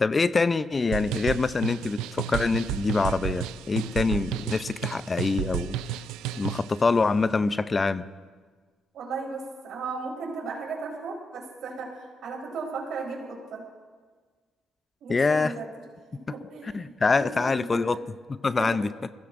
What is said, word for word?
طب ايه تاني يعني غير مثلا ان انت بتفكري ان انت تجيبي عربية، ايه تاني نفسك تحققيه او مخططه له عامة بشكل عام؟ والله بص، هو ممكن تبقى حاجة تافهة بس انا كنت بفكر اجيب قطة. نفسي ياه. بجد. تعالي تعالي نفسي. خدي قطة انا عندي.